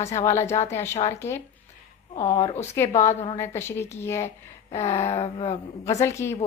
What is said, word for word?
से हवाला जात हैं अशार के। और उसके बाद उन्होंने तशरीह की है गज़ल की, वो